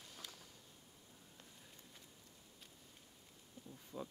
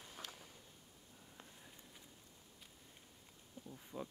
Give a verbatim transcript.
Oh fuck.